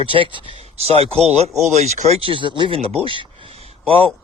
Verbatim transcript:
protect, so call it, all these creatures that live in the bush. Well,